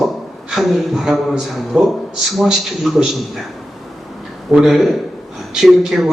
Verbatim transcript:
하늘을 바라보는 사람으로 승화시켜 줄 것입니다. 오늘 기욤케